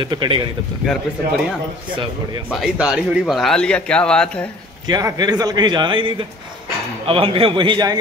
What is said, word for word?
तो कटेगा नहीं तब तक। घर पे सब बढ़िया? सब बढ़िया भाई। दाढ़ी उड़ी बढ़ा लिया, क्या बात है? क्या करे साल, कहीं जाना ही नहीं था, अब हम कहीं वहीं जाएंगे।